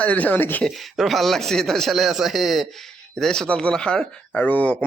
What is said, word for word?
মানে কি তোৰ ভাল লাগছে তাৰ চালে আছা সেই এতিয়া চোতাল তোল সাৰ আৰু